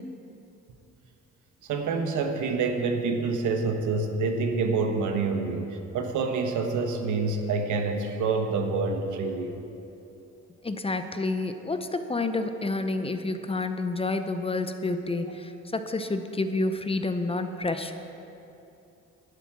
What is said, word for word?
Sometimes I feel like when people say success, they think about money only. But for me, success means I can explore the world freely. Exactly. What's the point of earning if you can't enjoy the world's beauty? Success should give you freedom, not pressure.